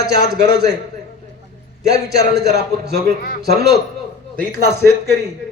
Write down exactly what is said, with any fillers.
आज गरज आहे. त्या विचाराने जर आपण जगलो चाललो तर इथला शेतकरी